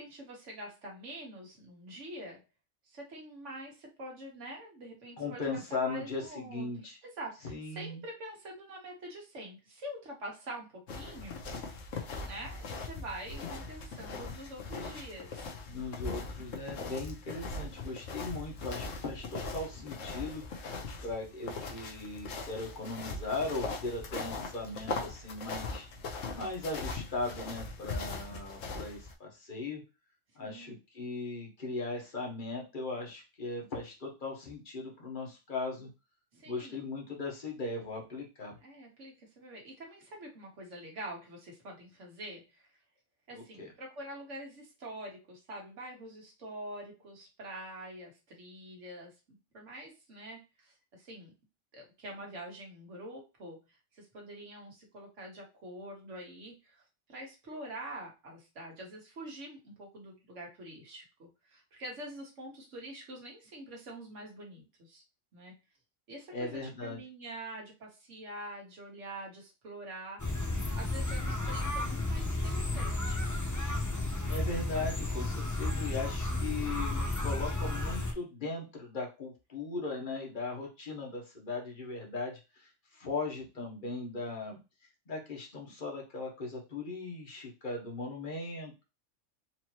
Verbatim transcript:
repente você gasta menos num dia, você tem mais, você pode, né, de repente você pode gastar Compensar no mais dia no outro. seguinte. Exato, Sim. sempre pensando na meta de cem. Se ultrapassar um pouquinho, né, você vai compensando dos outros dias. Nos outros é bem interessante, gostei muito, acho que faz total sentido para eu que quero economizar ou ter até um orçamento assim mais, mais ajustado, né, para esse passeio. Acho Sim. que criar essa meta eu acho que é, faz total sentido para o nosso caso. Gostei Sim. muito dessa ideia, vou aplicar. É, aplica, você vai ver. E também sabe uma coisa legal que vocês podem fazer? É O assim, quê? procurar lugares históricos, sabe, bairros históricos, praias, trilhas, por mais, né, assim, eh, que é uma viagem em grupo, vocês poderiam se colocar de acordo aí, para explorar a cidade, às vezes fugir um pouco do lugar turístico, porque às vezes os pontos turísticos nem sempre são os mais bonitos, né. E essa É coisa de verdade. caminhar, de passear, de olhar, de explorar, às vezes é uma experiência muito mais interessante. É verdade, com certeza, e acho que me coloca muito dentro da cultura, né, e da rotina da cidade de verdade, foge também da da questão só daquela coisa turística, do monumento.